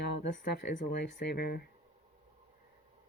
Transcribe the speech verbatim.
Oh, this stuff is a lifesaver.